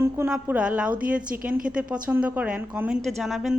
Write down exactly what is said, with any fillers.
কুনকুন আপুরা লাউ দিয়ে চিকেন খেতে পছন্দ করেন, কমেন্টে জানাবেন।